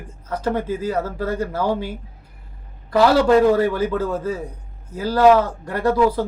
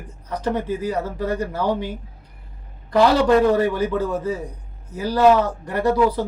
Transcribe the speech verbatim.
அஷ்டமி திதி, அதன் பிறகு நவமி. கால பைரவரை வழிபடுவது எல்லா கிரகதோஷங்களும்